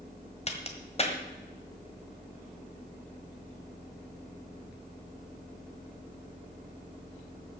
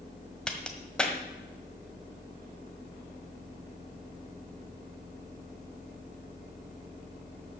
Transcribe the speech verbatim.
(no speech)